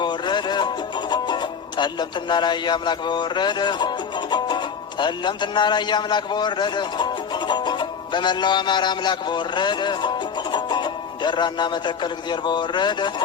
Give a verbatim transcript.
ወረደ ጠለምትና ላይ አምላክ በወረደ ጠለምትና ላይ አምላክ በወረደ በመላው አማራ አምላክ በወረደ ደራና መተከል እግዚአብሔር በወረደ